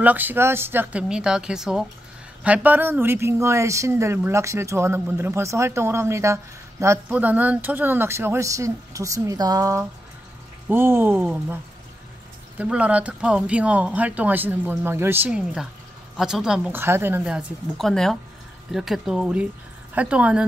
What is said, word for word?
물낚시가 시작됩니다. 계속 발빠른 우리 빙어의 신들, 물낚시를 좋아하는 분들은 벌써 활동을 합니다. 낮보다는 초저녁 낚시가 훨씬 좋습니다. 오, 막 대불나라 특파원 빙어 활동하시는 분 막 열심입니다. 아, 저도 한번 가야 되는데 아직 못 갔네요. 이렇게 또 우리 활동하는